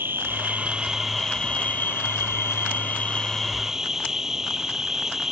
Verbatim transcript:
(no speech)